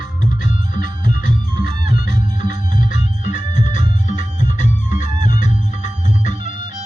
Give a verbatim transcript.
(no speech)